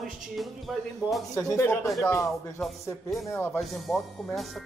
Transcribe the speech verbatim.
estilo de Weizenbock. Se a gente for pegar o B J C P, né, a Weizenbock começa